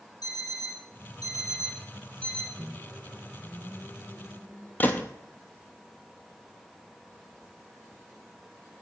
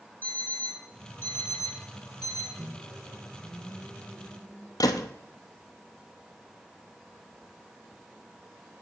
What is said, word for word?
(no speech)